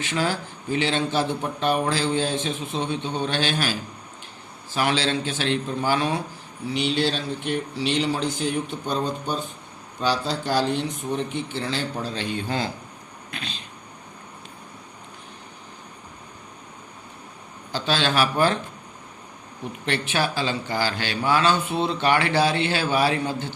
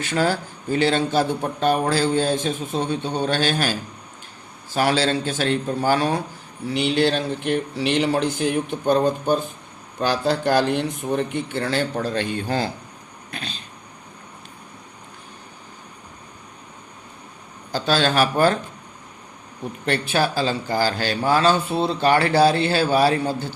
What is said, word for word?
कृष्ण पीले रंग का दुपट्टा ओढ़े हुए ऐसे सुशोभित हो रहे हैं। सांवले रंग के शरीर पर मानो नीले रंग के नीलमणि से युक्त पर्वत पर प्रातःकालीन सूर्य की किरणें पड़ रही हों। अतः यहाँ पर उत्प्रेक्षा अलंकार है। मानव सूर काढ़ी डारी है, वारी मध्य